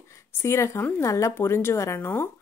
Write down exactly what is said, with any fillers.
சீரகம் நல்லா பொரிஞ்சு வரணும்.